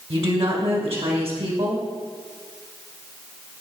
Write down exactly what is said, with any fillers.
You do not know the Chinese people?